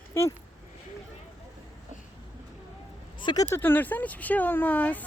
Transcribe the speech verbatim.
Bin. Sıkı tutunursan hiçbir şey olmaz.